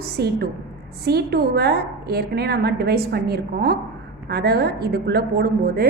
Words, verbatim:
C two C டூவை ஏற்கனவே நம்ம டிவைஸ் பண்ணியிருக்கோம். அதை இதுக்குள்ளே போடும்போது